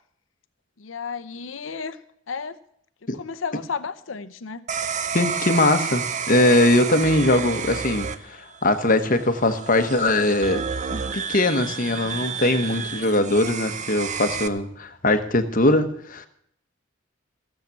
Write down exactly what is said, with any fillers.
E aí, é, eu comecei a gostar bastante, né? Que, que massa. É, eu também jogo, assim, a Atlética que eu faço parte, ela é pequena, assim, ela não tem muitos jogadores, né? Porque eu faço arquitetura.